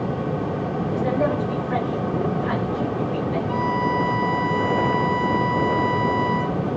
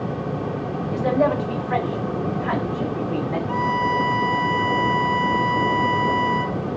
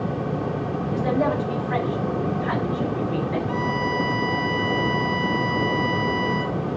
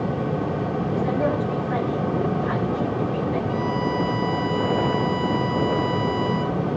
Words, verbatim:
Is there never to be fresh paint between me?